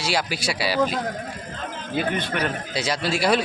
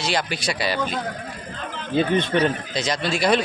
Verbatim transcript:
जी अपेक्षा काय आपली एकवीस पर्यंत त्याच्या आतमध्ये काय होईल